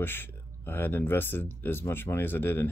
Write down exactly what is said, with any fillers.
Wish I had invested as much money as I did in